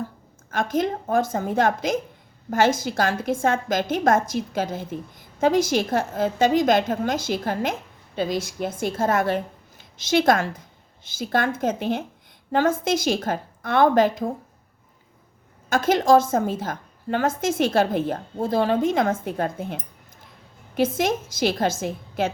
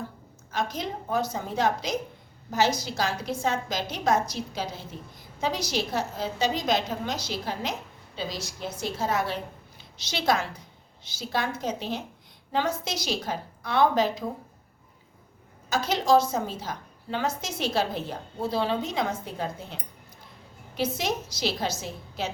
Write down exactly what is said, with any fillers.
अखिल और समीरा अपने भाई श्रीकांत के साथ बैठे बातचीत कर रहे थे। तभी शेखर तभी बैठक में शेखर ने प्रवेश किया। शेखर आ गए। श्रीकांत श्रीकांत कहते हैं, नमस्ते शेखर, आओ बैठो। अखिल और समीरा, नमस्ते शेखर भैया। वो दोनों भी नमस्ते करते हैं। किससे? शेखर से। कहते